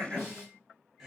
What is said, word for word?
(no speech)